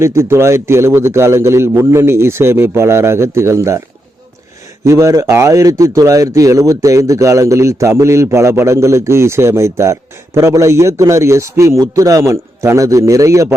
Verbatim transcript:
ஆயிரத்தி தொள்ளாயிரத்தி எழுபது காலங்களில் முன்னணி இசையமைப்பாளராக திகழ்ந்தார். இவர் ஆயிரத்தி தொள்ளாயிரத்தி எழுபத்தி ஐந்து காலங்களில் தமிழில் பல படங்களுக்கு இசையமைத்தார். பிரபல இயக்குனர் எஸ் பி முத்துராமன் தனது நிறைய